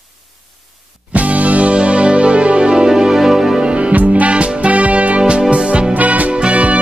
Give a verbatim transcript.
(no speech)